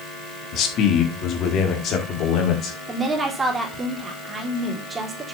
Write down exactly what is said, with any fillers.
The speed was within acceptable limits. The minute I saw that boom cap, I knew just the